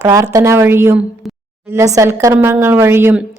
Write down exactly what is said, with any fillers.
പ്രാർത്ഥന വഴിയും നല്ല സൽക്കർമ്മങ്ങൾ വഴിയും